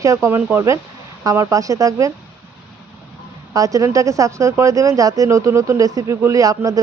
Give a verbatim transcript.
share comment করবেন, আমার পাশে থাকবেন আর চ্যানেলটাকে সাবস্ক্রাইব করে দেবেন যাতে নতুন নতুন রেসিপিগুলি আপনাদের